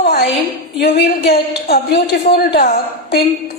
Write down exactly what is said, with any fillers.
While you will get a beautiful dark pink